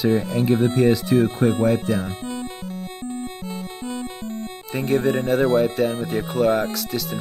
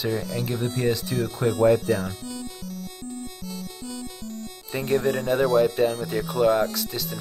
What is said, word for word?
and give the P S two a quick wipe down. Then give it another wipe down with your Clorox distant